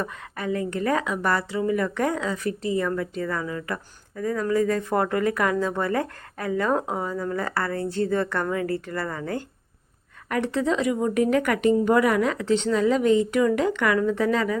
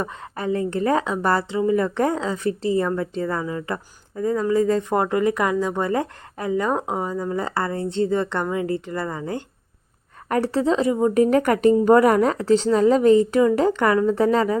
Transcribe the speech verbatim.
അല്ലെങ്കിൽ ബാത്റൂമിലൊക്കെ ഫിറ്റ് ചെയ്യാൻ പറ്റിയതാണ് കേട്ടോ. അത് നമ്മളിത് ഫോട്ടോയിൽ കാണുന്ന പോലെ എല്ലാം നമ്മൾ അറേഞ്ച് ചെയ്ത് വെക്കാൻ വേണ്ടിയിട്ടുള്ളതാണ്. അടുത്തത് ഒരു വുഡിൻ്റെ കട്ടിംഗ് ബോർഡാണ്. അത്യാവശ്യം നല്ല വെയിറ്റും ഉണ്ട്, കാണുമ്പോൾ തന്നെ അറിയാം